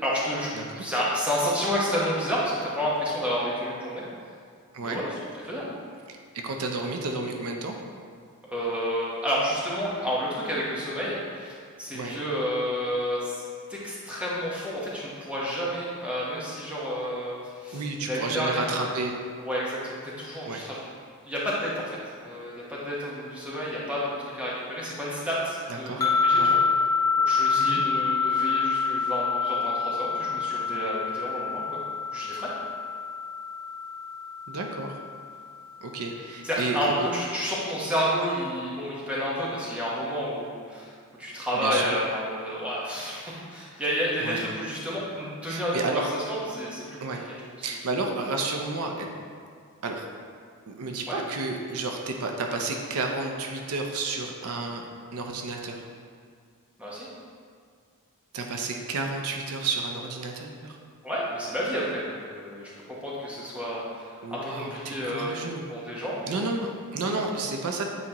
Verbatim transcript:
Alors je te je te c'est un c'est un sentiment extrêmement bizarre parce que tu as pas l'impression d'avoir vécu une journée. Ouais. Voilà, c'est très bien. Et quand tu as dormi, tu as dormi combien de temps? Heu, alors justement, alors le truc avec le sommeil, c'est Ouais. que, heu, c'est extrêmement fort. En fait, tu ne pourras jamais, heu, même si genre, heu, Oui, tu la pourras jamais lumière rattraper. ouais, exactement, tu es toujours en Ouais. frustration. Il y a pas de dette en fait, heu, il y a pas de dette au niveau du sommeil, il y a pas de truc à récupérer, c'est pas une stat de de D'accord. M P G, tu Ouais. vois? Donc j'ai essayé de de veiller jusque vingt-deux heures, vingt-trois heures, puis je me suis levé à huit heures le lendemain, quoi. J'étais prêt. D'accord. OK. Certes, à Et un moment, tu tu sens que ton cerveau, il bon, il peine un peu parce qu'il y a un moment où où tu bien travailles, sûr. heu, ouais, il y a il y a il y a des trucs Ouais. où justement, tenir une Et alors conversation, c'est c'est plus ouais. compliqué. Mais alors, rassure-moi, et alors, me dis pas Ouais. que genre tu pas tu passé quarante-huit heures sur un ordinateur? Bah si. T'as passé quarante-huit heures sur un ordinateur? Ouais, mais c'est ma vie après, donc heu, je peux comprendre que ce soit un peu Waouh, tu compliqué, heu, courageux. pour des gens. Non, non, non, non, non, c'est pas ça.